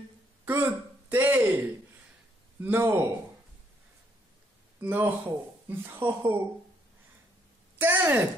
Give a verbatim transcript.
Good day. No. No. No. Damn it!